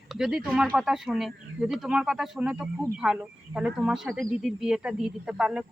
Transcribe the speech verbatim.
যদি তোমার কথা শোনে যদি তোমার কথা শোনে তো খুব ভালো, তাহলে তোমার সাথে দিদির বিয়েটা দিয়ে দিতে পারলে